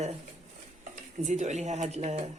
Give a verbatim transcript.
نزيدوا عليها هاد